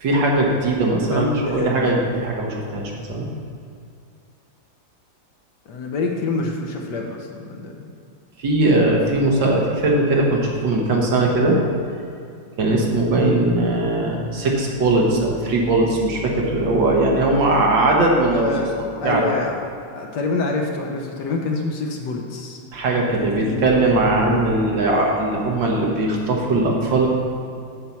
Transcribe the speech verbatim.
في حاجة جديدة مثلا، قول لي حاجة، في حاجة ما شفتهاش مثلا. انا بقالي كتير ما بشوفش افلام اصلا ده. في آه، في مسا... في فيلم كده كنت شفته من كام سنة كده، كان اسمه باين ستة بولتس أو ثلاثة بولتس، مش فاكر هو يعني، هو عدد من الرصاصات في ايوه عدد. ايوه، تقريبا عرفته عرفته تقريبا كان اسمه ستة بولتس. حاجة كده بيتكلم عن ال- اللي هم اللي بيخطفوا الأطفال